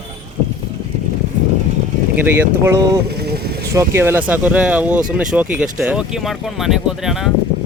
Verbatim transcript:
ಯಾಕೆಂದರೆ ಎತ್ತುಗಳು ಶೋಕಿ ಅವೆಲ್ಲ ಸಾಕಿದ್ರೆ ಅವು ಸುಮ್ಮನೆ ಶೋಕಿಗೆ ಅಷ್ಟೇ ಶೋಕಿ ಮಾಡ್ಕೊಂಡು ಮನೆಗೆ ಹೋದ್ರೆ ಅಣ್ಣ